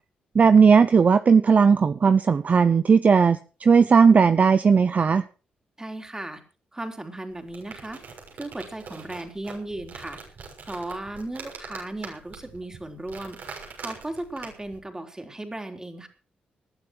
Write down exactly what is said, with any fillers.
แบบเนี้ยถือว่าเป็นพลังของความสัมพันธ์ที่จะช่วยสร้างแบรนด์ได้ใช่ไหมคะใช่ค่ะความสัมพันธ์แบบนี้นะคะคือหัวใจของแบรนด์ที่ยั่งยืนค่ะเพราะว่าเมื่อลูกค้าเนี่ยรู้สึกมีส่วนร่วมเขาก็จะกลายเป็นกระบอกเสียงให้แบรนด์เองค่ะ